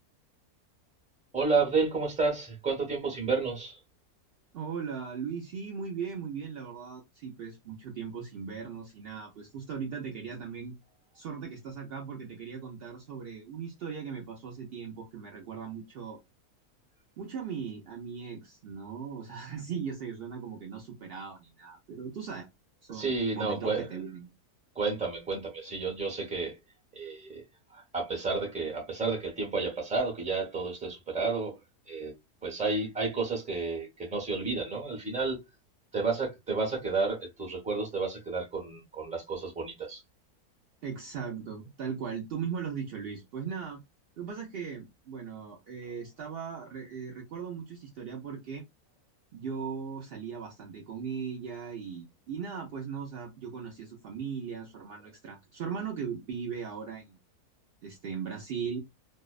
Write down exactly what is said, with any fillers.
Hola Abdel, ¿cómo estás? ¿Cuánto tiempo sin vernos? Hola Luis, sí, muy bien, muy bien, la verdad, sí, pues mucho tiempo sin vernos y nada, pues justo ahorita te quería también, suerte que estás acá porque te quería contar sobre una historia que me pasó hace tiempo que me recuerda mucho, mucho a mi, a mi ex, ¿no? O sea, sí, yo sé que suena como que no superado ni nada, pero tú sabes, son Sí, no, momentos que pues te vienen. cuéntame, cuéntame. Sí, yo, yo sé que eh, a pesar de que, a pesar de que el tiempo haya pasado, que ya todo esté superado, eh, pues hay, hay cosas que, que no se olvidan, ¿no? Al final te vas a, te vas a quedar, en tus recuerdos te vas a quedar con, con las cosas bonitas. Exacto, tal cual. Tú mismo lo has dicho, Luis. Pues nada, lo que pasa es que, bueno, eh, estaba, re- eh, recuerdo mucho esta historia porque yo salía bastante con ella y, y nada, pues no, o sea, yo conocí a su familia, su hermano extra, su hermano que vive ahora en, este, en Brasil.